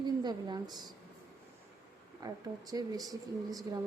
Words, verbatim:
in the blanks আর একটা হচ্ছে basic English grammar